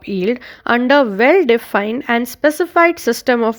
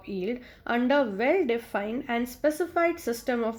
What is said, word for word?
yield under well-defined and specified system of